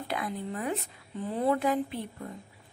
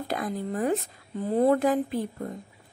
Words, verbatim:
animals more than people.